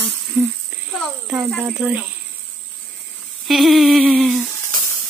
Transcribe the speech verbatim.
Tao đã rồi.